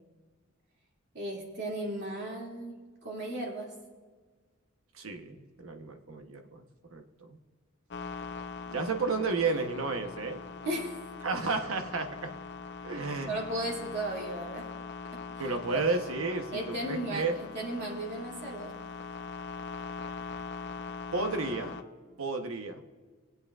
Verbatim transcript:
Este animal come hierbas. Sí, el animal come hierbas, correcto. Ya sé por dónde vienes y no es, ¿eh? No lo puedo decir todavía, ¿verdad? Tú lo puedes decir. Si este, animal, que... este animal vive en la selva. Podría, podría.